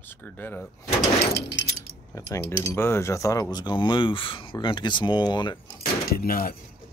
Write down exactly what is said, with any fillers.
Screwed that up. That thing didn't budge. I thought it was gonna move. We're going to get some oil on it. It did not.